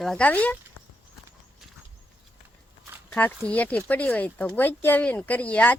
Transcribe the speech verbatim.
લગાવીએ ખાખથી એઠી પડી હોય તો ગોઈ આવીને કરીએ આજ